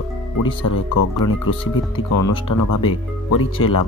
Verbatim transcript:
ଓଡ଼ିଶାର ଏକ ଅଗ୍ରଣୀ କୃଷିଭିତ୍ତିକ ଅନୁଷ୍ଠାନ ଭାବେ ପରିଚୟ ଲାଭ